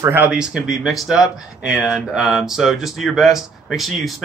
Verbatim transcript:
for how these can be mixed up. And um, so just do your best. Make sure you spend